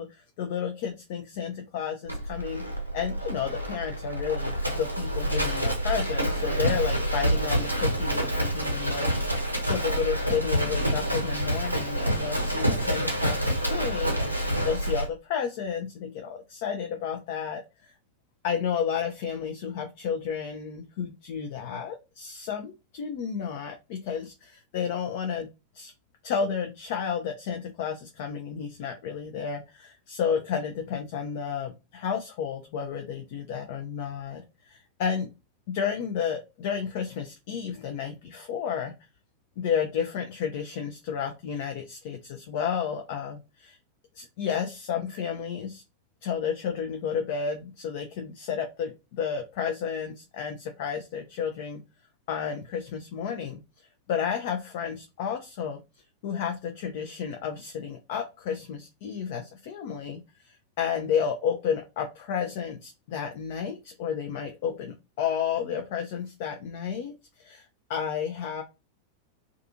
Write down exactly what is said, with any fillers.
the little kids think Santa Claus is coming, and you know the parents are really the people giving their presents, so they're like biting on the cookies and thinking, you know, so the little kid will wake up in the morning and they'll see the Santa Claus is coming, and they'll see all the presents, and they get all excited about that. I know a lot of families who have children who do that. Some do not, because they don't want to tell their child that Santa Claus is coming and he's not really there. So it kind of depends on the household whether they do that or not. And during the during Christmas Eve, the night before, there are different traditions throughout the United States as well. Uh, yes, some families tell their children to go to bed so they can set up the, the presents and surprise their children on Christmas morning. But I have friends also who have the tradition of sitting up Christmas Eve as a family, and they'll open a present that night, or they might open all their presents that night. I have